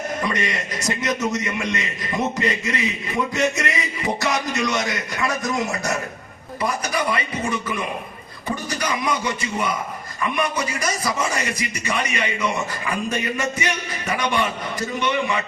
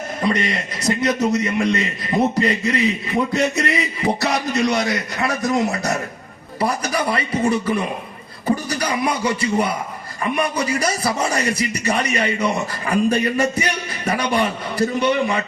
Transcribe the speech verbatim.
நம்முடைய செங்கல் தொகுதி எம்எல்ஏ மூப்பே கிரி மூப்பே கிரி உட்கார்ந்து சொல்லுவாரு, ஆனா திரும்ப மாட்டாரு. பார்த்துட்டா வாய்ப்பு கொடுக்கணும், கொடுத்துட்டா அம்மா கோச்சுக்குவா, அம்மா கோச்சுக்கிட்டா சபாநாயகர் சீட்டு காலி ஆயிடும். அந்த எண்ணத்தில் தனபால் திரும்பவே மாட்டார்.